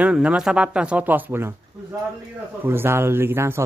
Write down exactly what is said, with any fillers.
nima sababdan sotyapsiz buni? Pulzorligidan sotyapsiz.